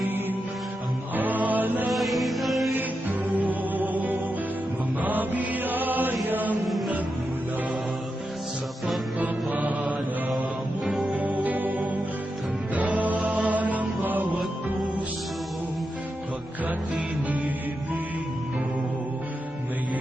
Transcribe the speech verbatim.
Ang alay na ito, mga biyayang nagmula sa pagpapala mo. Tanda ng bawat pusong pagkat inibig mo.